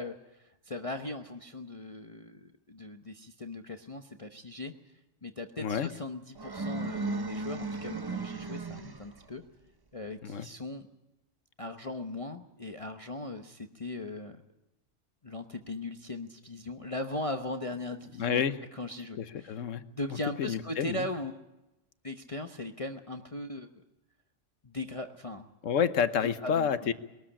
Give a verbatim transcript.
ça varie en fonction de, de, des systèmes de classement, c'est pas figé, mais tu as peut-être ouais. soixante-dix pour cent des joueurs, en tout cas moi quand j'ai joué ça remonte un petit peu, euh, qui ouais. sont argent ou moins, et argent euh, c'était euh, l'antépénultième division, l'avant-avant-dernière division ouais, quand j'y jouais. Fait, avant, ouais. Donc il y a un peu ce côté-là où l'expérience elle est quand même un peu dégra... Enfin, ouais, t'arrives pas à... T'es...